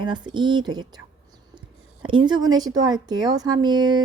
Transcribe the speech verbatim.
마이너스 이 되겠죠. 자, 인수분해 시도할게요. 삼 일